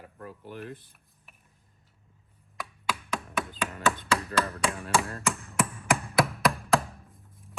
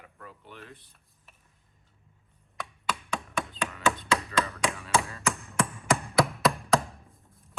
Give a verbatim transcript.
It broke loose. Just run that screwdriver down in there.